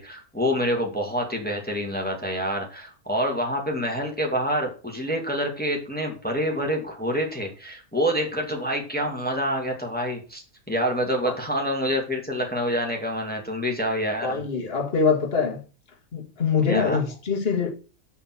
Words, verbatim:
वो मेरे को बहुत ही बेहतरीन लगा था यार। और वहाँ पे महल के बाहर उजले कलर के इतने बड़े-बड़े घोड़े थे, वो देखकर तो भाई क्या मज़ा आ गया था भाई। यार मैं तो बताऊँ ना, मुझे फिर से लखनऊ जाने का मन है, तुम भी जाओ यार। भाई आपको ये बात पता है, मुझे ना क्या? हिस्ट्री से